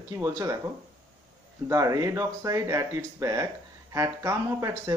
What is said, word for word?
কি বলছে দেখো, the red oxide at its back had come up at